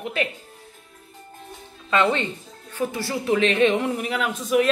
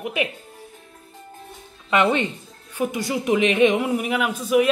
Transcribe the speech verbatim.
côté. Ah oui, il faut toujours tolérer.